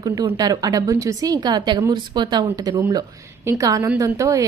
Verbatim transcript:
కుంటూ ఉంటారు. ఆ డబ్బును చూసి ఇంకా తెగ మురిసిపోతా ఉంటది రూమ్ లో. ఇంకా ఆనందంతో